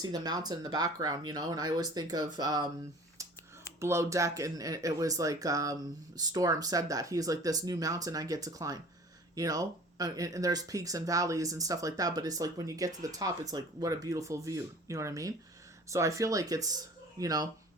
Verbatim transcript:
see the mountain in the background, you know, and I always think of um, Below Deck, and it was like um, Storm said that. He's like, this new mountain I get to climb, you know, and, and there's peaks and valleys and stuff like that, but it's like when you get to the top, it's like, what a beautiful view, you know what I mean? So I feel like it's, you know,